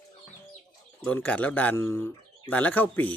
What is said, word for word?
โดนกัดแล้วดันดันแล้วเข้าปีก